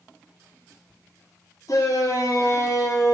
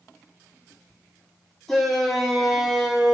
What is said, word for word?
(no speech)